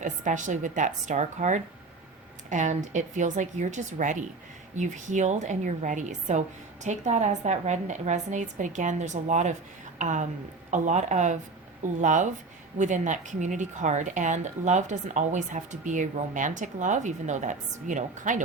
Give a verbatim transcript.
especially with that Star card. And it feels like you're just ready. You've healed and you're ready. So take that as that resonates. But again, there's a lot of um, a lot of love within that community card. And love doesn't always have to be a romantic love, even though that's, you know, kind of